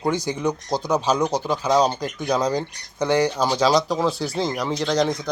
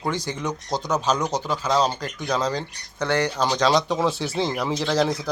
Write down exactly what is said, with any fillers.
করি সেগুলো কতটা ভালো কতটা খারাপ আমাকে একটু জানাবেন। তাহলে আমার জানার তো কোনো শেষ নেই, আমি যেটা জানি সেটা